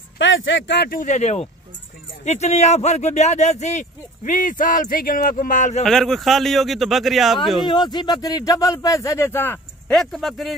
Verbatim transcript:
पैसे काटू दे दो इतनी ऑफर को ब्याह देसी बीस साल से गिनवा को माल। अगर कोई खाली होगी तो बकरी आपकी होगी। बकरी डबल पैसे देता एक बकरी।